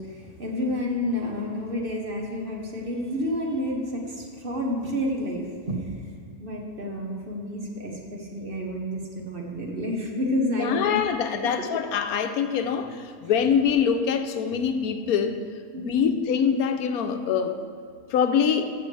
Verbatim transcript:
Everyone uh, nowadays, as you have said, everyone lives extraordinary life. But uh, for me especially, I want just an ordinary life because I want. Yeah, tha- that's what I, I think, you know, when we look at so many people, we think that, you know, uh, probably